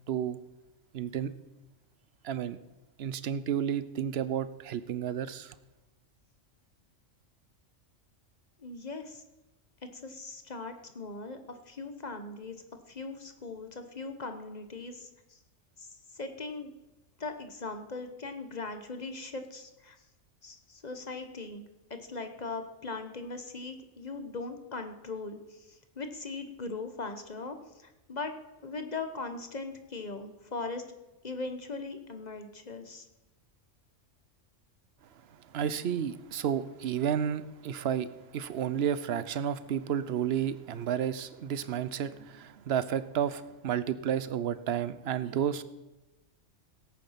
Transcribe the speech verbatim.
to inten- I mean instinctively think about helping others? Yes, it's a start small, a few families, a few schools, a few communities. Setting the example can gradually shift s- society. It's like uh, planting a seed you don't control, which seed grow faster, but with the constant care, forest eventually emerges. I see. So even if I if only a fraction of people truly embrace this mindset, the effect of multiplies over time, and those